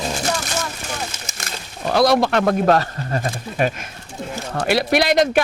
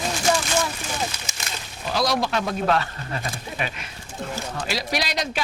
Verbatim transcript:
Aw, aw, baka mag-iba. Pila edad ka?